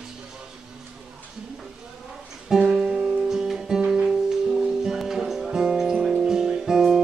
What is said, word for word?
(no speech)